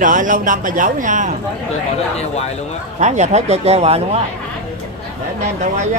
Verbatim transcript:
Trời lâu năm bà dấu nha. Chơi hồi đó che hoài luôn á. Sáng giờ thấy chơi che hoài luôn á. Để anh em tao quay với.